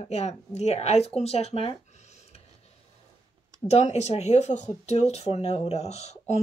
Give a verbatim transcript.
ja, die eruit komt, zeg maar. Dan is er heel veel geduld voor nodig. Om